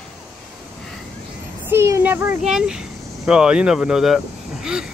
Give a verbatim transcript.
See you never again. Oh, you never know that.